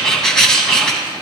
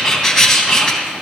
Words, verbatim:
(no speech)